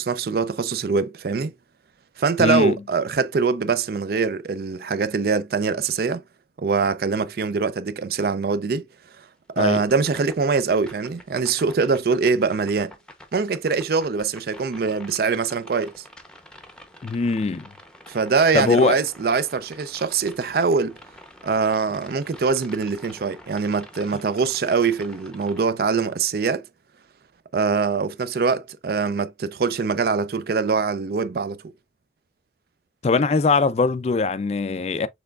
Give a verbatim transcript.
نفسه اللي هو تخصص الويب، فاهمني؟ فانت لو امم خدت الويب بس من غير الحاجات اللي هي التانية الأساسية، وأكلمك فيهم دلوقتي أديك أمثلة على المواد دي، آه، ايوه. ده مش هيخليك مميز قوي، فاهمني؟ يعني السوق تقدر تقول ايه بقى مليان. ممكن تلاقي شغل بس مش هيكون ب- بسعر مثلا كويس. امم فده طب يعني لو هو عايز لو عايز ترشيحي الشخصي تحاول آه ممكن توازن بين الاتنين شوية، يعني ما ت- ما تغوصش قوي في الموضوع تعلم الأساسيات، آه وفي نفس الوقت آه ما تدخلش المجال على طول كده اللي هو على الويب على طول. طب انا عايز اعرف برضو يعني